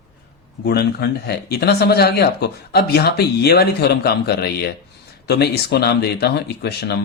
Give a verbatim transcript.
गुणनखंड है। इतना समझ आ गया आपको। अब यहां पे ये वाली थ्योरम काम कर रही है, तो मैं इसको नाम देता हूं इक्वेशन नंबर